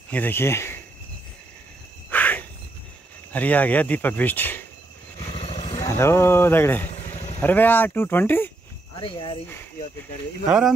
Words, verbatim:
ये देखिए अरे आ गया दीपक बिष्ट। हेलो दगड़े। अरे भाई टू ट्वेंटी अरे यार